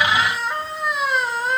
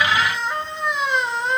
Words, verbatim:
(no speech)